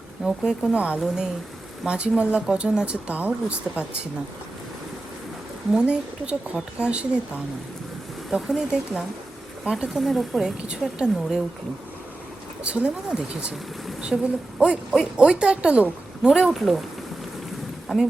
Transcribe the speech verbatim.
নৌকোয় কোনো আলো নেই, মাঝি মাল্লা কজন আছে তাও বুঝতে পারছি না। মনে একটু যে খটকা আসেনি তা নয়। তখনই দেখলাম পাটাতনের ওপরে কিছু একটা নড়ে উঠল। সোলেমানও দেখেছে। সে বলল, ওই ওই ওই তো একটা লোক নড়ে উঠল। আমি